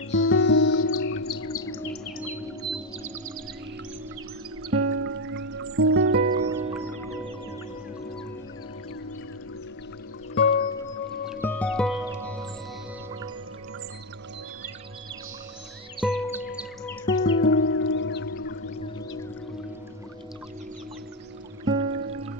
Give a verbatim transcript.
(no speech)